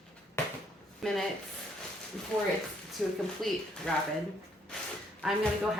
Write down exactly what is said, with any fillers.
minutes before it's to a complete rapid. I'm going to go ahead